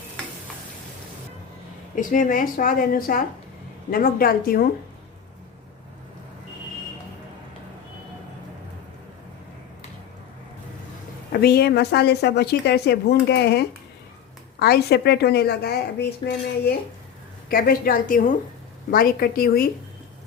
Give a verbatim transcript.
इसमें मैं स्वाद अनुसार नमक डालती हूँ। अभी ये मसाले सब अच्छी तरह से भून गए हैं, ऑयल सेपरेट होने लगा है। अभी इसमें मैं ये कैबेज डालती हूँ, बारीक कटी हुई।